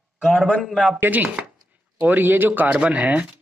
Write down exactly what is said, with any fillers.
carbon में आपके जी, और ये जो कार्बन है